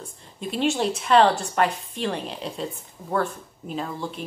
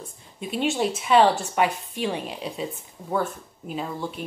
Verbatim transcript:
You can usually tell just by feeling it if it's worth, you know, looking